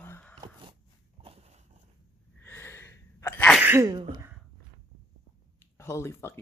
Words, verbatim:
Holy fucking